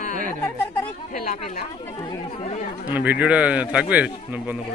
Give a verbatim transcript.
ভিডিওটা থাকবে বন্ধ করে